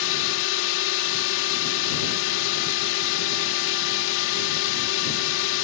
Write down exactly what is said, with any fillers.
(no speech)